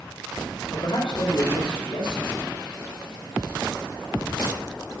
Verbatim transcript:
Perhaps one day, yes.